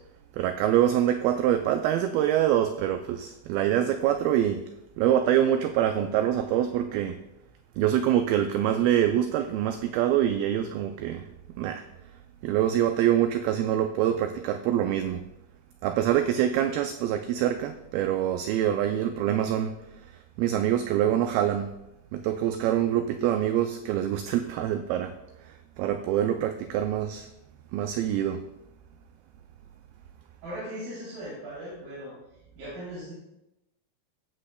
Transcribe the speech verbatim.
Pero acá luego son de cuatro de pan. También se podría de dos, pero pues la idea es de cuatro y luego batallo mucho para juntarlos a todos porque yo soy como que el que más le gusta, el más picado y ellos como que nah. Y luego sí batallo mucho y casi no lo puedo practicar por lo mismo. A pesar de que sí hay canchas pues aquí cerca, pero sí, ahí el problema son mis amigos que luego no jalan. Me toca buscar un grupito de amigos que les guste el pádel para, para poderlo practicar más, más seguido. Ahora que dices eso del pádel, bueno, yo apenas